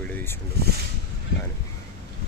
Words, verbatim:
video తీసిండు అని